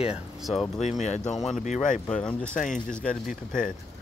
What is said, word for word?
Yeah, so believe me, I don't want to be right, but I'm just saying, you just got to be prepared.